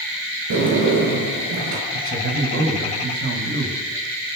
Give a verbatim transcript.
It's a heavy load, I can tell you.